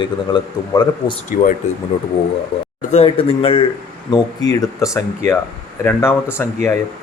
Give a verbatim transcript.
നിങ്ങൾ എത്തും. വളരെ പോസിറ്റീവായിട്ട് മുന്നോട്ട് പോവുക. അടുത്തതായിട്ട് നിങ്ങൾ നോക്കിയെടുത്ത സംഖ്യ, രണ്ടാമത്തെ സംഖ്യയായ